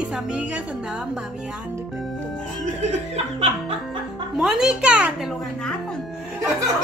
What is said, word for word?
Mis amigas andaban babeando y pedito nada. Mónica, te lo ganaron.